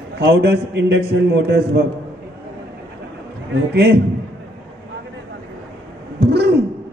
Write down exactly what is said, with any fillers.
How does induction motors work? Okay.